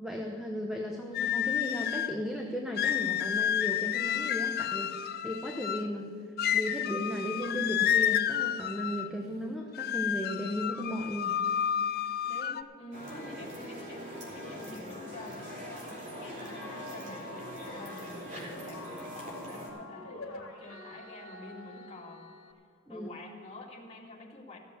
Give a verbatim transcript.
Vậy là hình vậy là xong xong chuyến đi ha, chắc chị nghĩ là chuyến này chắc mình cũng phải mang nhiều kem chống nắng gì á, tại vì đi quá trời đi mà, đi hết biển này đi đến đến biển kia, chắc là phải mang nhiều kem chống nắng á, chắc không về đem đi với con bọ luôn. Rồi quạt nữa, em mang theo mấy cái quạt